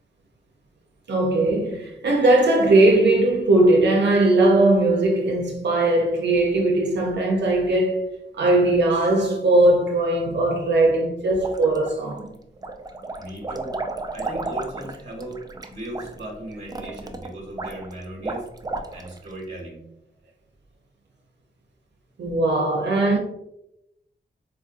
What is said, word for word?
Okay, and that's a great way to put it. And I love how music inspire creativity. Sometimes I get ideas for drawing or writing just for a song. Me too. I think old songs have a way of sparking imagination because of their melodies and storytelling. Wow, and